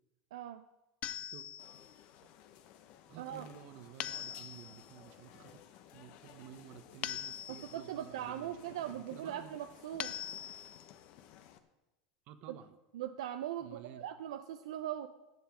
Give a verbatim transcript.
اه طب اه هتلاقي بقى وانا مروح اقعد اعمل البتاع مش عارف ايه لحد ما يوم ولا التاني بس يجيب كنتوا السيخ بتطعموه ويدخله. كده وبتجيبوا له اكل مخصوص؟ اه طبعا. بتطعموه امال وبتجيبوا له ايه؟ اكل مخصوص له هو؟